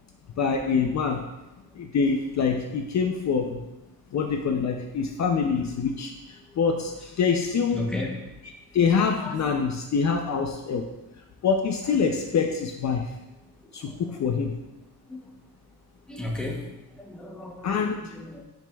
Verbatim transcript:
by a man. They like he came from what they call it, like his family is rich, but there is still Okay. they have nannies, they have house help, but he still expects his wife to cook for him. Okay. And